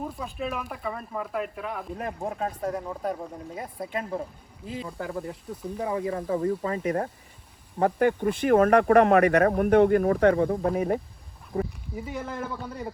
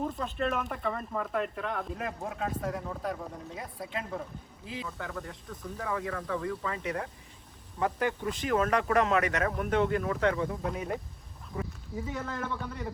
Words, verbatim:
ಊರ್ ಫಸ್ಟ್ ಹೇಳು ಅಂತ ಕಮೆಂಟ್ ಮಾಡ್ತಾ ಇರ್ತೀರಾ. ಇಲ್ಲೇ ಬೋರ್ ಕಾಣಿಸ್ತಾ ಇದೆ, ನೋಡ್ತಾ ಇರ್ಬೋದು ನಿಮಗೆ. ಸೆಕೆಂಡ್ ಬೋರ್ ಈ ನೋಡ್ತಾ ಇರ್ಬೋದು ಎಷ್ಟು ಸುಂದರವಾಗಿರೋಂಥ ವ್ಯೂ ಪಾಯಿಂಟ್ ಇದೆ. ಮತ್ತೆ ಕೃಷಿ ಹೊಂಡ ಕೂಡ ಮಾಡಿದ್ದಾರೆ. ಮುಂದೆ ಹೋಗಿ ನೋಡ್ತಾ ಇರ್ಬೋದು ಬನ್ನಿ. ಇಲ್ಲಿ ಇದು ಎಲ್ಲ ಹೇಳ್ಬೇಕಂದ್ರೆ ಇದು